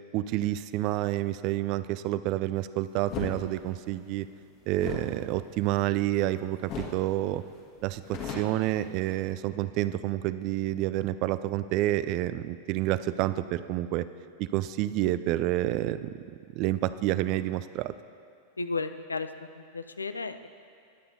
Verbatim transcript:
utilissima e mi sei anche solo per avermi ascoltato, mi hai dato dei consigli eh, ottimali, hai proprio capito la situazione e son contento comunque di, di averne parlato con te e ti ringrazio tanto per comunque i consigli e per eh, l'empatia che mi hai dimostrato. Figurati cara, è stato un piacere